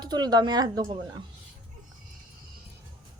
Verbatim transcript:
তুলে দাও, আমি আর হাত দেবো না।